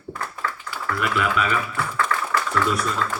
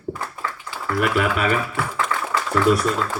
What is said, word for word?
നല്ല ക്ലാപ്പാകാം. സന്തോഷത്തോടെ